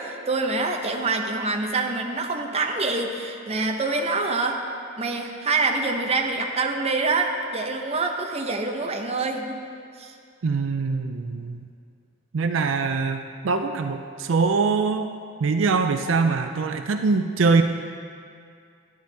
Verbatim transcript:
Tôi mà nó chạy hoài chạy hoài mà sao mà nó không tắn gì nè, tôi với nó hả mày, hay là bây giờ mày ra mày gặp tao luôn đi đó, vậy luôn á, có khi vậy luôn á bạn ơi. Ừm, Nên là đó cũng là một số lý do vì sao mà tôi lại thích chơi